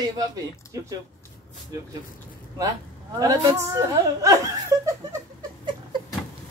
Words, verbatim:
Hey, papi. Chup, chup. Chup, chup. Nah, ada tuh.